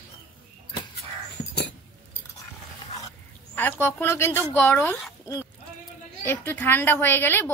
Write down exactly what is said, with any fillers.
আর কখনো কিন্তু গরম একটু ঠান্ডা হয়ে গেলে